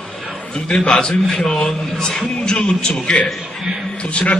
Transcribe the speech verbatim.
근데 맞은편 상주 쪽에 도시락